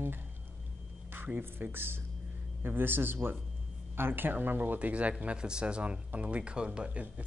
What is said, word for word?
prefix. If this is what, I can't remember what the exact method says on, on the LeetCode, but it, if